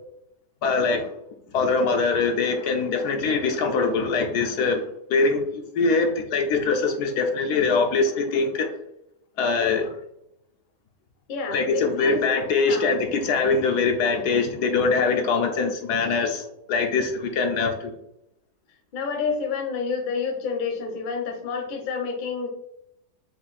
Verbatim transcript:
uh, like father or mother, uh, they can definitely discomfortable like this uh, wearing. If we wear th- like this dresses means definitely they obviously think uh, Yeah, like it's a very because bad taste, yeah, and the kids having the very bad taste. They don't have any common sense manners like this. We can have to. nowadays even the youth, the youth generations, even the small kids are making